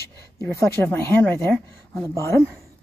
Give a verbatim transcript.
the reflection of my hand right there on the bottom.